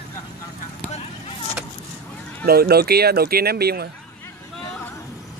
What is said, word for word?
Đội đội kia đội kia ném biên mà.